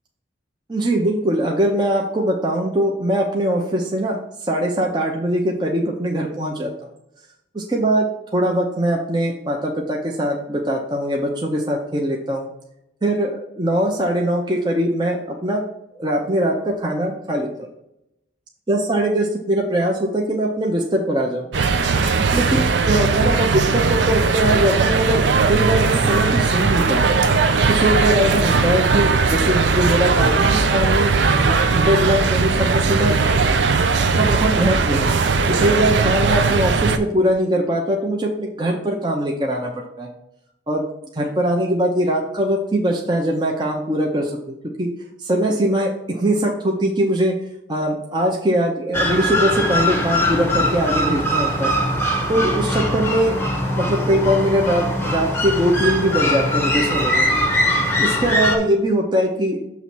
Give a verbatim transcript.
जी, बिल्कुल, अगर मैं आपको बताऊँ तो मैं अपने ऑफ़िस से ना साढ़े सात आठ बजे के करीब अपने घर पहुँच जाता हूँ। उसके बाद थोड़ा वक़्त मैं अपने माता-पिता के साथ बिताता हूँ या बच्चों के साथ खेल लेता हूँ। फिर नौ साढ़े नौ के करीब मैं अपना रा अपनी रात का खाना खा लेता हूँ। दस साढ़े दस तक मेरा प्रयास होता है कि मैं अपने बिस्तर पर आ जाऊँ। लेकिन क्या होता है ना, मैं बिस्तर पर तो उठकर आ जाता हूँ मगर कई बार उस समय की सोच नहीं पाता। कुछ लोगों को ऐसा होता है कि जैसे जो मेरा काम है उस काम में डेडलाइन मेरी समय सीमा का बहुत महत्व है। इसलिए अगर काम मैं अपने ऑफ़िस में पूरा नहीं कर पाता तो मुझे अपने घर पर काम लेकर आना पड़ता है। और घर पर आने के बाद ये रात का वक़्त ही बचता है जब मैं काम पूरा कर सकूँ, क्योंकि समय सीमाएँ इतनी सख्त होती कि मुझे अ, आज के आज अगली सुबह से पहले काम पूरा करके आगे देखना होता है। तो उस चक्कर में मतलब कई बार मेरा रात रात के दो तीन भी बज जाते हैं मुझे सोने में। इसके अलावा ये भी होता है कि